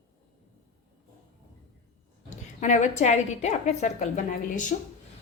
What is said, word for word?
અને વચ્ચે આવી રીતે આપણે સર્કલ બનાવી લઈશું.